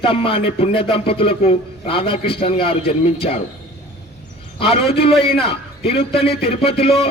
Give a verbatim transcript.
తమ్మ అనే పుణ్య దంపతులకు రాధాకృష్ణన్ గారు జన్మించారు. ఆ రోజుల్లో ఈయన తిరుత్తని తిరుపతిలో